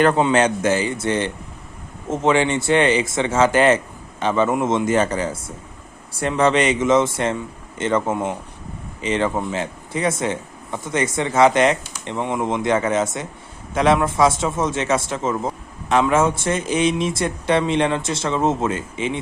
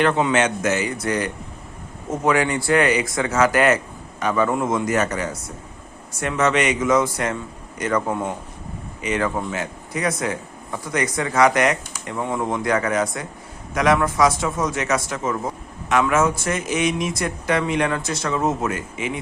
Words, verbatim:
এরকম ম্যাথ দেয় যে উপরে নিচে এক্স এর ঘাত এক আবার অনুবন্ধী আকারে আছে, সেম ভাবে এগুলোও সেম এরকমও এইরকম ম্যাথ, ঠিক আছে। অর্থাৎ এক্স এর ঘাত এক এবং অনুবন্ধী আকারে আছে। তাহলে আমরা ফার্স্ট অফ অল যে কাজটা করব, আমরা হচ্ছে এই নিচেরটা মিলানোর চেষ্টা করব উপরে, এই